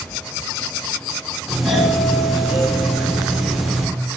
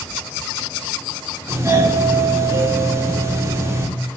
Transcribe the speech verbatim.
(no speech)